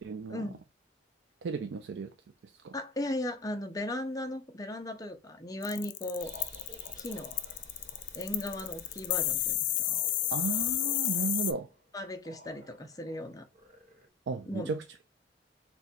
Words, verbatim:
ていうのは、うん、テレビに載せるやつですか？あ、いやいや、あのベランダのベランダというか庭にこう木の縁側の大きいバージョンっていうんですかね。ああ、なるほど。バーベキューしたりとかするようなあ、めもちゃくちゃ